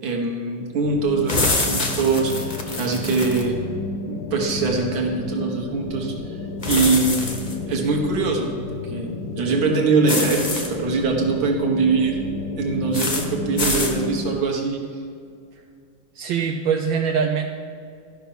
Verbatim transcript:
eh, juntos, juntos, casi que pues se hacen cariñitos los dos juntos. Y es muy curioso, porque yo siempre he tenido la idea de que perros y gatos no pueden convivir. No sé qué opinas, ¿has visto algo así? Sí, pues generalmente